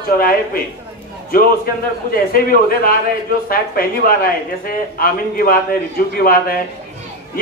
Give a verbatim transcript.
चौराहे पे जो उसके अंदर कुछ ऐसे भी ओहदेदार है जो शायद पहली बार आए, जैसे आमिन की बात है, रिज्जू की बात है,